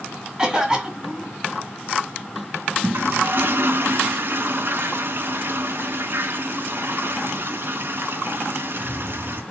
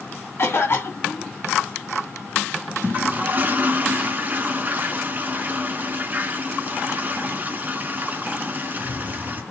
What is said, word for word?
(no speech)